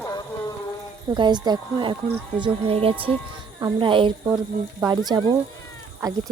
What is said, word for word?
Guys দেখো এখন পুজো হয়ে গেছে, আমরা এরপর বাড়ি যাব। আগে